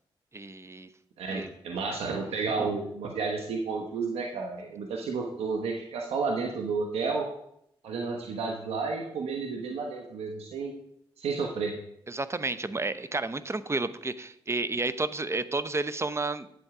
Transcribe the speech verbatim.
É, é massa, eu pegar um- uma viagem assim com inclusive, né, cara? É muito acho gostoso, né? Ficar só lá dentro do hotel, fazendo as atividades lá e comendo e bebendo lá dentro mesmo, sem, sem sofrer. Exatamente. É, cara, é muito tranquilo, porque. E, e aí todos, eh, todos eles são na,